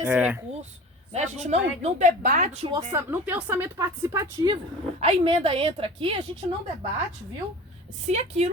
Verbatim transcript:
esse é. recurso. Né? A gente não, não debate, o orçamento, não tem orçamento participativo. A emenda entra aqui, a gente não debate, viu? Se aquilo